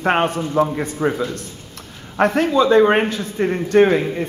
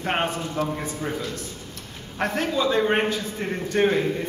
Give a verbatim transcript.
thousand longest rivers. I think what they were interested in doing is